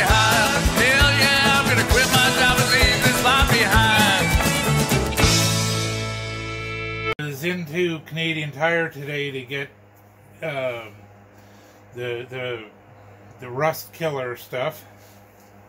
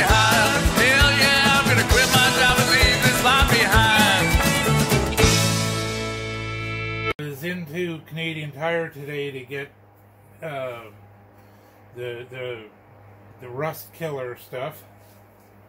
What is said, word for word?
Hell yeah, I'm gonna quit my job and leave this life behind. I was into Canadian Tire today to get uh, the the the rust killer stuff.